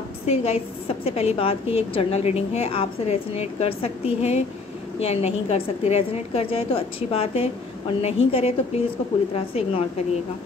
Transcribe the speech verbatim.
आपसे गाइस सबसे पहली बात कि एक जर्नल रीडिंग है, आपसे रेजोनेट कर सकती है या नहीं कर सकती। रेजोनेट कर जाए तो अच्छी बात है और नहीं करे तो प्लीज़ उसको पूरी तरह से इग्नोर करिएगा।